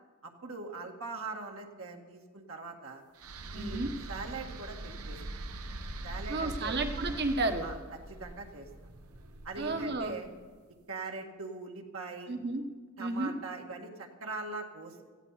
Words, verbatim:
అప్పుడు అల్పాహారం అనేది తే తీసుకున్న తర్వాత ఈ హ్మ్. సాలడ్ కూడా పెట్టేసి సాలడ్ ఓహ్! అంటే సాలడ్ కూడా తింటారు. ఆ! ఖచ్చితంగా చేస్తా. ఓహో! అదేంటంటే ఈ క్యారెట్టు, ఉల్లిపాయి, హుహు. హుహు. టమాటా ఇవన్నీ చక్రాల్లా కోసి